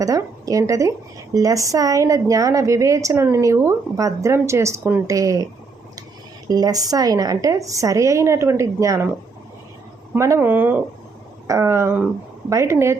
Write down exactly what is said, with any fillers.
కదా. ఏంటది? లెస్స అయిన జ్ఞాన వివేచనను నీవు భద్రం చేసుకుంటే, లెస్స అయిన అంటే సరి అయినటువంటి జ్ఞానము. మనము బయట నేర్చు